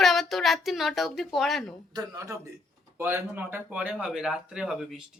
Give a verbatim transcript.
আমার তো রাত্রি নটা অবধি পড়ানো, তো নটা অবধি পড়ানো, নটার পরে হবে, রাত্রে হবে বৃষ্টি।